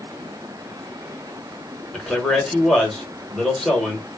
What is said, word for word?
But clever as he was, little Selwyn